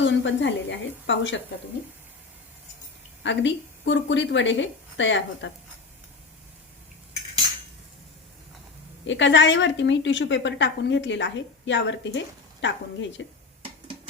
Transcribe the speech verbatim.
तळून पण झालेले आहेत, पाहू शकता तुम्ही. अगदी कुरकुरीत वडे हे तयार होतात. एका जाळीवरती मी टिश्यू पेपर टाकून घेतलेला आहे, यावरती हे टाकून घ्यायचे.